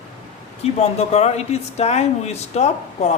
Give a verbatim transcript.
কি বন্ধ করার? It is time we stop corrupt.